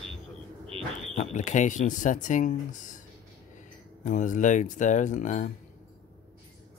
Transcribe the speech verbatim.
Application settings. Oh, there's loads there, isn't there?